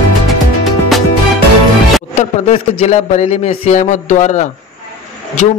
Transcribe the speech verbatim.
उत्तर प्रदेश के जिला बरेली में सीएमओ द्वारा जूम